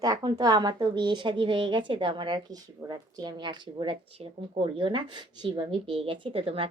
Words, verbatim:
তো এখন তো আমার তো বিয়ে শাদী হয়ে গেছে, তো আমার আর কি শিবরাত্রি আমি আর শিবরাত্রি সেরকম করিও না, শিব আমি পেয়ে গেছি। তো তোমরা